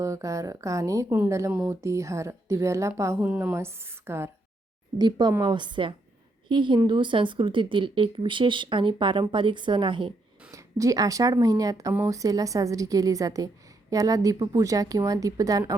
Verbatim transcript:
कानी कुंडल मोती हार, दिव्याला पाहून नमस्कार. दीप अमावस्या ही हिंदू संस्कृतीतील एक विशेष आणि पारंपरिक सण आहे, जी आषाढ महिन्यात अमावस्येला साजरी केली जाते. याला दीपपूजा किंवा दीपदान